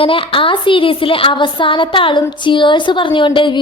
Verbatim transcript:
അങ്ങനെ ആ സീരീസിലെ അവസാനത്തെ ആളും ചിയേഴ്സ് പറഞ്ഞുകൊണ്ട്